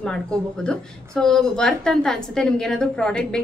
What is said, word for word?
ಮಾಡ್ಕೋಬಹುದು. So worth ಅಂತ ಅನ್ಸುತ್ತೆ. ನಿಮ್ಗೆ ಏನಾದ್ರು ಪ್ರಾಡಕ್ಟ್